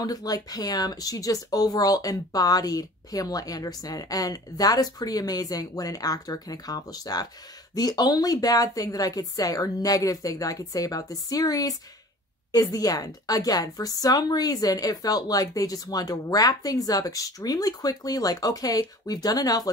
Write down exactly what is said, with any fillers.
like Pam. She just overall embodied Pamela Anderson. And that is pretty amazing when an actor can accomplish that. The only bad thing that I could say, or negative thing that I could say about this series, is the end. Again, for some reason, it felt like they just wanted to wrap things up extremely quickly. Like, okay, we've done enough. Let's